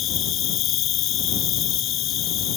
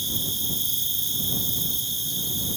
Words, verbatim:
(no speech)